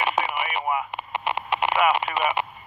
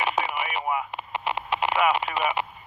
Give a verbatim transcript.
I'll see you in a while. It's off to up.